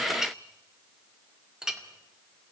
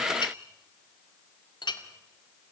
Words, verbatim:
(no speech)